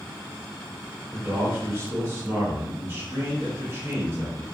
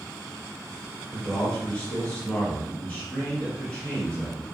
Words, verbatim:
The dogs were still snarling and strained at their chains at me.